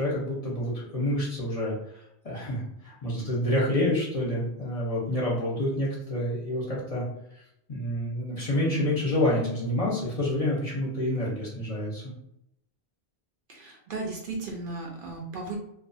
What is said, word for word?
как будто бы вот мышцы уже, можно сказать, дряхлеют, что ли, э, вот, не работают некоторые, и вот как-то, м, всё меньше и меньше желания этим заниматься, и в то же время почему-то энергия снижается. Да, действительно, а, повы